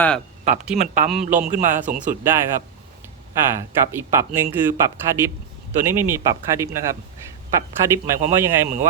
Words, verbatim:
ปรับที่มันปั๊มลมขึ้นมาสูงสุดได้ครับอ่ากับอีกปรับหนึ่งคือปรับค่าดิฟตัวนี้ไม่มีปรับค่าดิฟนะครับปรับค่าดิฟหมายความว่ายังไงเหมือนว่า